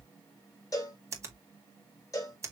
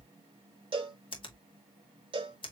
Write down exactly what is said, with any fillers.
(no speech)